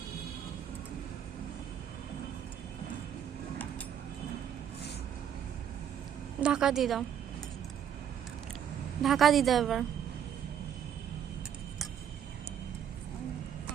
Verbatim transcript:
ঢাকা দিয়ে দাও, ঢাকা দিয়ে দাও এবার।